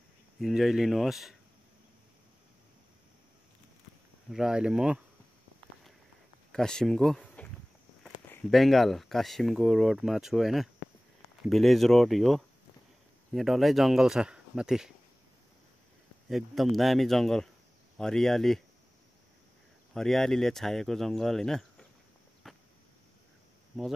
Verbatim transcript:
Enjoy लिनुहोस्। र अहिले म कासिमको बेङ्गाल कासिमको रोडमा छु हैन। भिलेज रोड यो। यहाँ डल्लै जङ्गल छ माथि, एकदम दामी जङ्गल, हरियाली हरियालीले छाएको जङ्गल हैन।